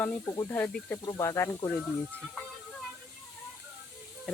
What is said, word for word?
আমি পুকুর ধারের দিকটা পুরো বাগান করে দিয়েছি।